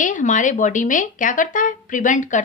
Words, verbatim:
ये हमारे बॉडी में क्या करता है, प्रिवेंट करता